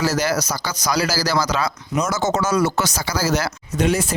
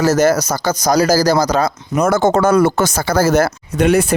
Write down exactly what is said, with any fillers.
ಇದೆ, ಸಖತ್ ಸಾಲಿಡ್ ಆಗಿದೆ ಮಾತ್ರ. ನೋಡೋಕ್ಕೂ ಕೂಡ ಲುಕ್ ಸಖತ್ತಾಗಿದೆ. ಇದರಲ್ಲಿ